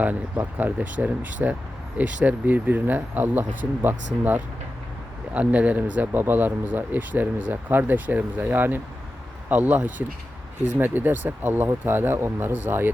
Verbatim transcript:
Yani bak kardeşlerim, işte eşler birbirine Allah için baksınlar. Annelerimize, babalarımıza, eşlerimize, kardeşlerimize, yani Allah için hizmet edersek Allahu Teala onları zayi